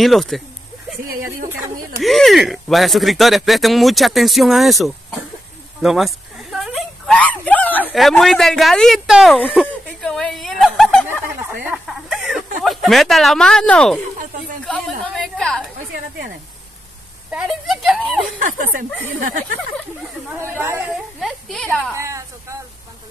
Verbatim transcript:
¿Hilo usted? Sí, ella dijo que era un hilo. Vaya, suscriptores, presten mucha atención a eso. Lo más... ¡No lo encuentro! ¡Es muy delgadito! ¿Y cómo es hilo? ¡Meta la mano! Hasta se empina. ¿Cómo no me cabe? ¿Hoy sí ya la tiene? Espérense que mira. Hasta se empina. Mentira.